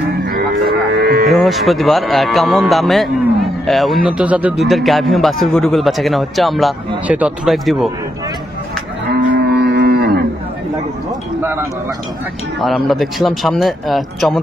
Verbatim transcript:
বৃহস্পতিবার কেমন দামে উন্নত জাতের দুধের গাভী বাছুর গরুগুলো বাচ্চা কেনা হচ্ছে আমরা সেই তথ্যটাই দিব। আর আমরা দেখছিলাম সামনে চমৎকার